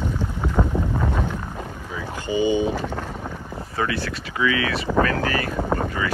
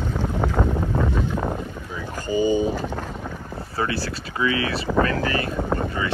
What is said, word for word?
Very cold, thirty-six degrees, windy, but very